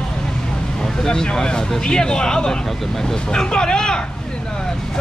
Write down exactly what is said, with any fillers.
哦，声音卡卡的是因为我在调整麦克风。